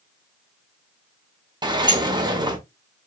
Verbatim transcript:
(no speech)